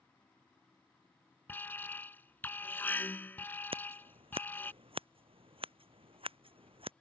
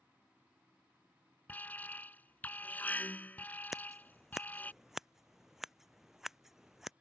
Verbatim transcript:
(no speech)